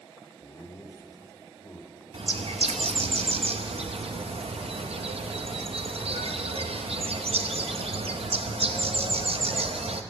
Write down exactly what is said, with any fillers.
(no speech)